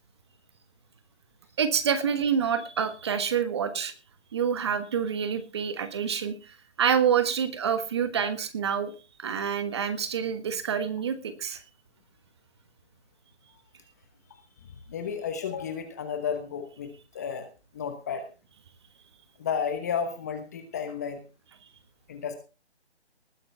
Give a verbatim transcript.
It's definitely not a casual watch. You have to really pay attention. I watched it a few times now and I'm still discovering new things. Maybe I should give it another go with uh, Notepad. The idea of multi timeline